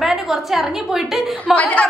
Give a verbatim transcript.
ഞാൻ കുറച്ച് ഇറങ്ങി പോയിട്ട്